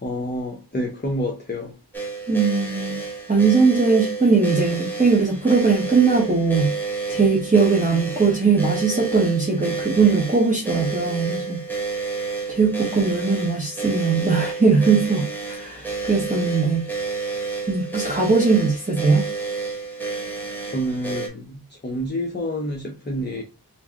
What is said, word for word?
어, 네, 그런 것 같아요. 음, 완성재 셰프님 이제 흑백요리사 프로그램 끝나고 제일 기억에 남고 제일 맛있었던 음식을 그분으로 꼽으시더라고요. 그래서 제육볶음이 얼마나 맛있으면 나 이러면서 그랬었는데 음, 혹시 가보신 분 있으세요? 저는 정지선 셰프님